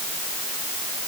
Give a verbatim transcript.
(no speech)